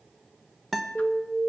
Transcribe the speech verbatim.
(no speech)